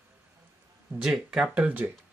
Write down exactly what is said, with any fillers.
J, capital J.